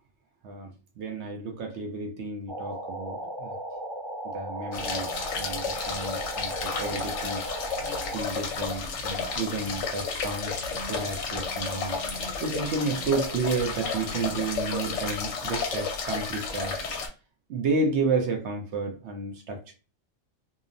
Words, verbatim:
Uh, when I look at everything we talk about, uh, the memories and the sounds and the traditions, celebration, uh, even the songs, flashes and all, it became so clear that we can do more than just a complete task. They give us a comfort and structure.